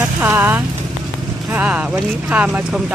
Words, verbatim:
นะคะค่ะวันนี้พามาชม